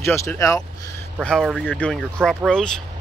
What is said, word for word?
Adjust it out for however you're doing your crop rows.